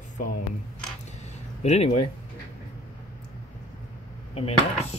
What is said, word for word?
phone. But anyway, I mean, that's